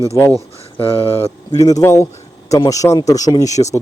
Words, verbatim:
Лінедвал, Лінедвал, Тамашантер, що мені ще сподобалося.